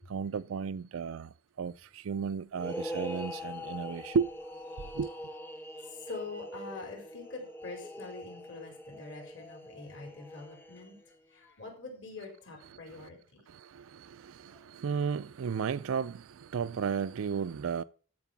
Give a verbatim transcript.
counterpoint uh, of human uh, resilience and innovation. So, uh, if you could personally influence the direction of A I development, what would be your top priority? Hmm, my top top priority would uh,